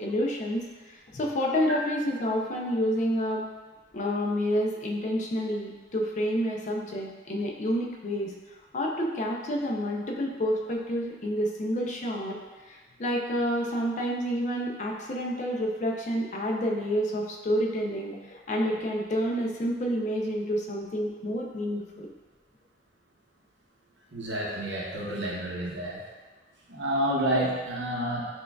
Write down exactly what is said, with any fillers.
illusions. So photography is often using a, uh, mirrors intentionally to frame a subject in a unique ways or to capture the multiple perspectives in the single shot. Like uh, sometimes even accidental reflection add the layers of storytelling, and you can turn a simple image into something more meaningful. Exactly, I totally agree with that. All right. Uh,